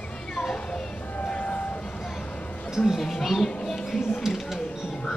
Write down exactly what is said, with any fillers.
注意的时候可以自己